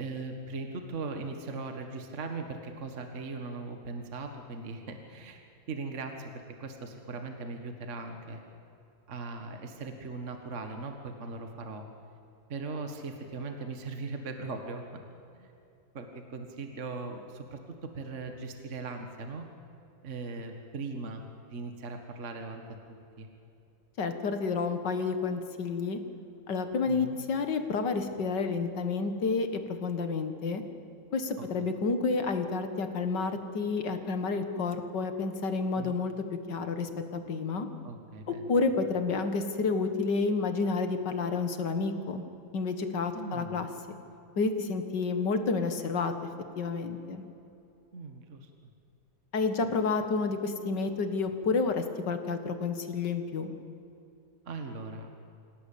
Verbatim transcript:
Ehm, prima di tutto inizierò a registrarmi perché cosa che io non avevo pensato, quindi ti ringrazio perché questo sicuramente mi aiuterà anche a essere più naturale, no, poi quando lo farò. Però sì, effettivamente mi servirebbe proprio qualche consiglio, soprattutto per gestire l'ansia, no, ehm, prima di iniziare a parlare davanti a tutti. Certo, ora ti darò un paio di consigli. Allora, prima di Mh, iniziare, prova a respirare lentamente e profondamente. Questo potrebbe okay. comunque aiutarti a calmarti e a calmare il corpo e a pensare in modo Mh, molto più chiaro rispetto a prima. okay, bene. Oppure potrebbe anche essere utile immaginare di parlare a un solo amico, invece che a tutta la Mh. classe, così ti senti molto meno osservato effettivamente. Mh, giusto. Hai già provato uno di questi metodi oppure vorresti qualche altro consiglio in più? Allora